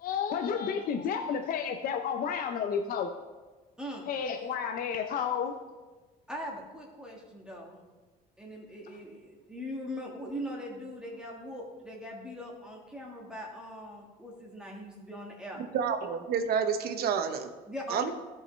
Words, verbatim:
Well, you bitches definitely passed that around on this hoe. Mm. Pass around asshole. I have a quick question though. And it, it, it, you remember, you know that dude that got whooped, that got beat up on camera by, um, what's his name? He used to be on the air. His name was Keyjana. Yeah. I'm